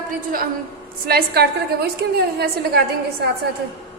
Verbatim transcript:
जो हम स्लाइस काट कर रखे वो इसके अंदर ऐसे लगा देंगे साथ साथ